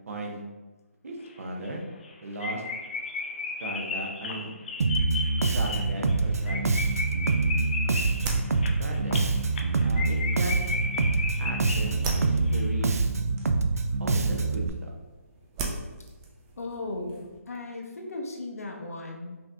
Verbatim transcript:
find his father, lost Stranda, I mean, Stranda, or Stranda, Stranda. Uh, it got access to read all that good stuff. Oh, I think I've seen that one.